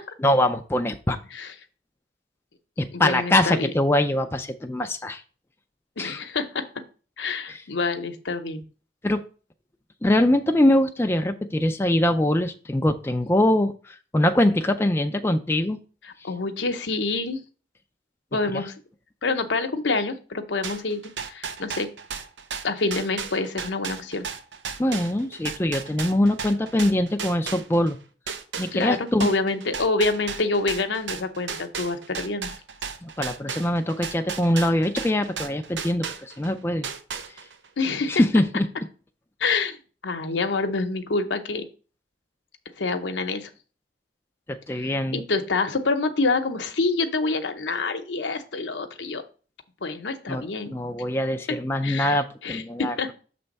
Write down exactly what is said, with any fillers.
No vamos por un spa. Es para la casa que te voy a llevar para hacerte un masaje. Vale, está bien. Pero realmente a mí me gustaría repetir esa ida a Boles. Tengo, tengo una cuentica pendiente contigo. Oye, sí. Podemos, pero no para el cumpleaños, pero podemos ir, no sé, a fin de mes puede ser una buena opción. Bueno, sí, tú y yo tenemos una cuenta pendiente con esos bolos. Ni claro, tú. Obviamente, obviamente yo voy ganando esa cuenta, tú vas perdiendo. Para la próxima me toca echarte con un lado y echa que ya para que vayas perdiendo, porque así no se puede. Ay, amor, no es mi culpa que sea buena en eso. Te estoy viendo. Y tú estabas súper motivada como, sí, yo te voy a ganar y esto y lo otro. Y yo, bueno, está no, bien. No voy a decir más nada porque me gano.